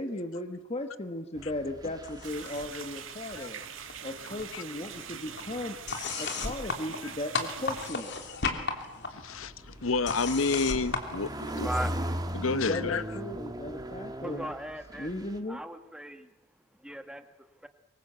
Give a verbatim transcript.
Sabian wouldn't question Wu Sabat if that's what they're already a part of. A person wanting to become a part of Wu Sabat would question it. Well, I mean, well, go ahead. Reasonable? I would say, yeah, that's the